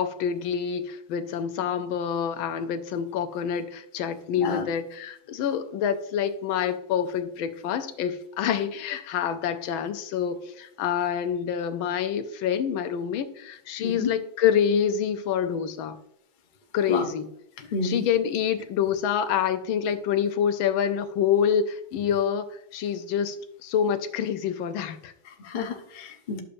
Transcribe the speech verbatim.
Soft idli with some sambar and with some coconut chutney with Yeah. it. So that's like my perfect breakfast if I have that chance. So, and uh, my friend, my roommate, she is Mhm. like crazy for dosa, Wow. crazy. She Mhm. can eat dosa, I think like twenty-four seven whole year. She's just so much crazy for that.